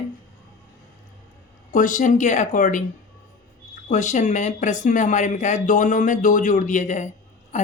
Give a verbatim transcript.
Question के according, question में प्रश्न में हमारे में क्या है, दोनों में दो जोड़ दिया जाए।